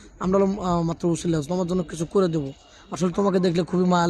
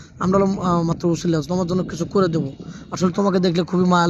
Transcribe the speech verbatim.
আমরা মাত্র উসিলা তোমার জন্য কিছু করে দেবো, আসলে তোমাকে দেখলে খুবই মায়া